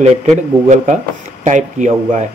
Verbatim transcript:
Related Google का type किया हुआ है।